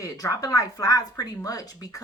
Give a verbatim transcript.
dropping like flies pretty much because